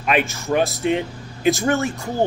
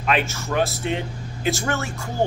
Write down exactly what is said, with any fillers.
I trust it. It's really cool.